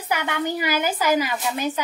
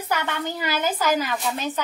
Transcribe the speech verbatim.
Size ba mươi hai lấy size nào comment size